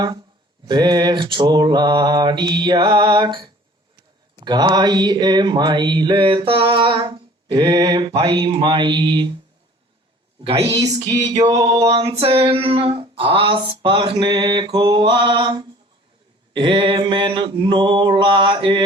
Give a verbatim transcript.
bertsolariak, gai emaileta epaimai, gaizki joan zen Azparnekoa, hemen nola